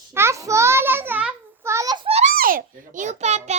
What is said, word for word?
As folhas, as folhas foram eu. E o papel